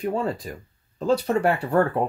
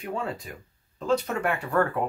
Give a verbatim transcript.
if you wanted to. But let's put it back to vertical.